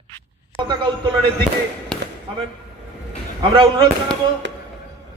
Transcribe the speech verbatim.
পতাকা উত্তোলনের দিকে আমরা অনুরোধ জানাবো।